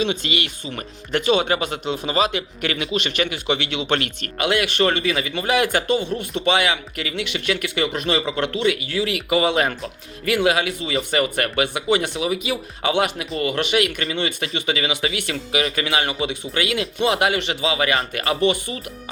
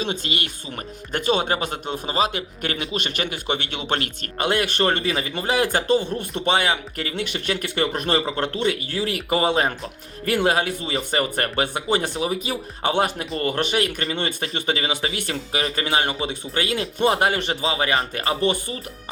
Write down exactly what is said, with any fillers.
цієї суми. Для цього треба зателефонувати керівнику Шевченківського відділу поліції. Але якщо людина відмовляється, то в гру вступає керівник Шевченківської окружної прокуратури Юрій Коваленко. Він легалізує все оце беззаконня силовиків, а власнику грошей інкримінують статтю сто дев'яносто вісім Кримінального кодексу України. Ну а далі вже два варіанти: або суд,